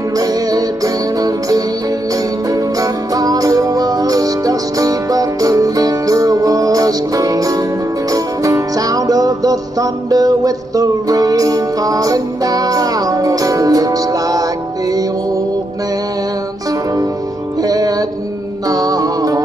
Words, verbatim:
Red grenadine in my bottle was dusty, but the liquor was clean. Sound of the thunder with the rain falling down. It looks like the old man's heading on.